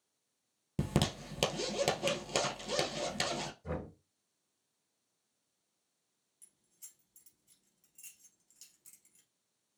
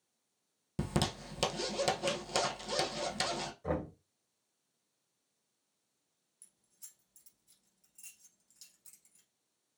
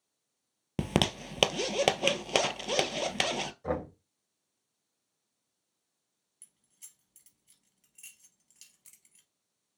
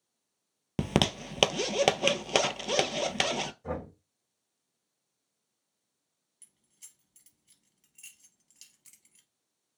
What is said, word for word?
(no speech)